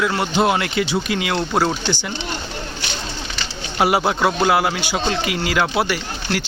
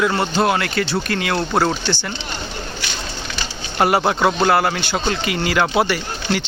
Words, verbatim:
এর মধ্যে অনেকে ঝুঁকি নিয়ে উপরে উঠতেছেন। আল্লাহ পাক রব্বুল আলামিন সকলকে নিরাপদে